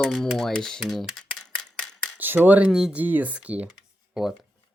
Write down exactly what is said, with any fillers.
мощні. Чорні диски. От.